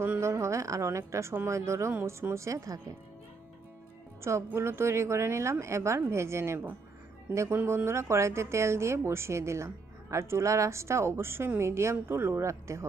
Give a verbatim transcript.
সুন্দর হয় আর অনেকটা সময় ধরেও মুচমুচে থাকে। চপগুলো তৈরি করে নিলাম, এবার ভেজে নেব। দেখুন বন্ধুরা, কড়াইতে তেল দিয়ে বসিয়ে দিলাম আর চুলার আঁচটা অবশ্যই মিডিয়াম টু লো রাখতে হবে।